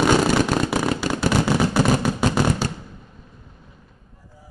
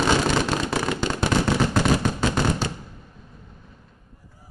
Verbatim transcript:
(no speech)